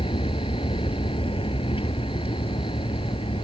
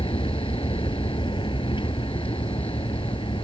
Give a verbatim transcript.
(no speech)